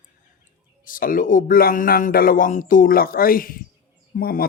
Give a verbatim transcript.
Sa loob lang ng dalawang tulak ay mamatay